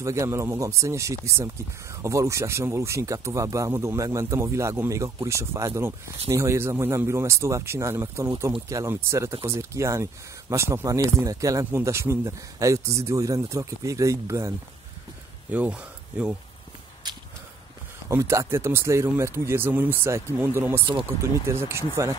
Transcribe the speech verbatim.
Szövegemmel a magam szennyesét viszem ki, a valóság sem valós, inkább tovább álmodom, megmentem a világon, még akkor is a fájdalom. Néha érzem, hogy nem bírom ezt tovább csinálni, meg tanultam, hogy kell, amit szeretek, azért kiállni. Másnap már néznének ellentmondás minden, eljött az idő, hogy rendet rakjak végre itt benn. Jó, jó. Amit átéltem, azt leírom, mert úgy érzem, hogy muszáj kimondanom a szavakat, hogy mit érzek és mi fájnak.